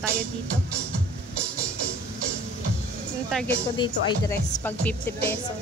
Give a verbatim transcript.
tayo dito. Yung target ko dito ay dress pag fifty pesos.